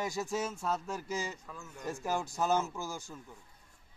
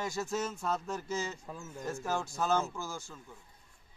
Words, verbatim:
এসেছেন, ছাত্রদেরকে স্কাউট সালাম প্রদর্শন করুন।